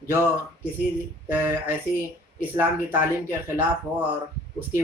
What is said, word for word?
जो किसी ऐसी इस्लाम की तालीम के ख़िलाफ़ हो और उसकी